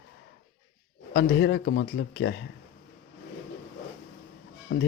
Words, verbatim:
अंधेरा का मतलब क्या है?